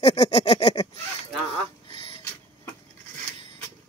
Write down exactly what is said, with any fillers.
Nah.